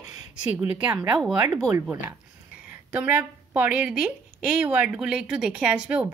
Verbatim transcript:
সেগুলোকে আমরা ওয়ার্ড বলবো না। তোমরা পরের দিন এই ওয়ার্ডগুলো একটু দেখে আসবে।